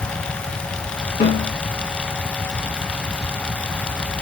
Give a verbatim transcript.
(no speech)